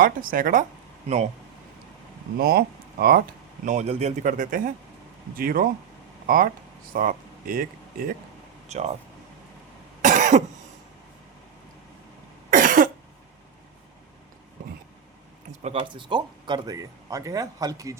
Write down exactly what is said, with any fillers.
आठ सैकड़ा नौ, नौ आठ नौ, जल्दी जल्दी कर देते हैं। जीरो आठ सात, एक एक चार। इस प्रकार से इसको कर देंगे। आगे है हल कीजिए।